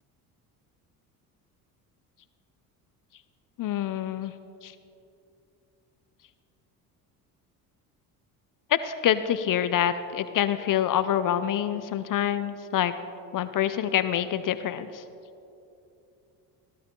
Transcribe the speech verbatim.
Hmm, it's good to hear that. It can feel overwhelming sometimes, like one person can make a difference.